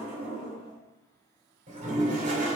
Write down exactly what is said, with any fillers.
(no speech)